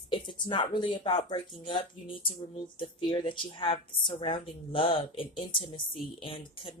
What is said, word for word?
If it's not really about breaking up, you need to remove the fear that you have surrounding love and intimacy and commitment.